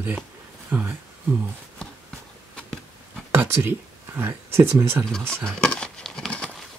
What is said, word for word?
で、はい、もうがっつり、はい、説明されてます。はい